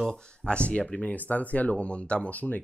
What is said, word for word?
Así a primera instancia, luego montamos un equipo